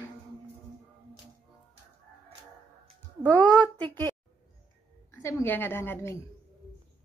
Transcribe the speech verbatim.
Bu tiki. Saya mau ngangad-ngangad wing.